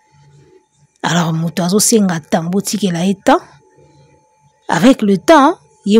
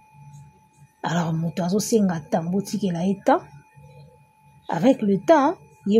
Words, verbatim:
Alors moto azo senga temps botikela etant avec le temps ye